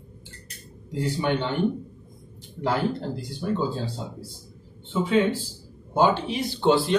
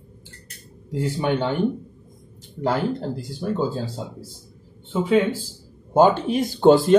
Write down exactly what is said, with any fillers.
This is my line, line, and this is my Gaussian surface. So friends, what is Gaussian